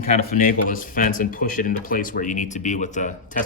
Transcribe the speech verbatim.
kind of finagle this fence and push it into place where you need to be with the test